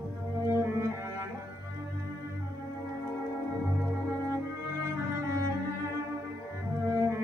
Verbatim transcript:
(no speech)